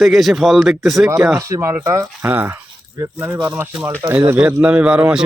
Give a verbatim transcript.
থেকে এসে ফল দেখতেছে। মালটা হ্যাঁ ভিয়েতনামি বারো মাসি মালটা, এই যে ভিয়েতনামি বারো মাসি